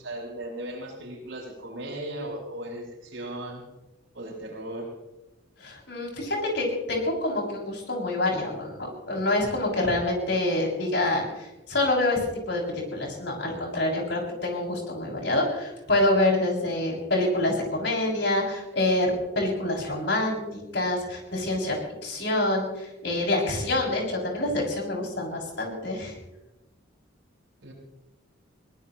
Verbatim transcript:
sea, de, de ver más películas de comedia o, o eres de acción o de terror? Mm, fíjate que tengo como que un gusto muy variado, ¿no? No es como que realmente diga, solo veo este tipo de películas, no, al contrario, creo que tengo un gusto muy variado. Puedo ver desde películas de comedia, eh, películas románticas, de ciencia ficción, eh, de acción, de hecho, también las de acción me gustan bastante. Mm.